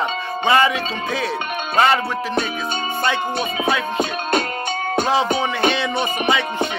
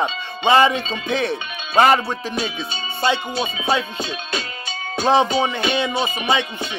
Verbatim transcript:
Riding compared, riding with the niggas, cycle or some trifle shit. Glove on the hand or some Michael shit.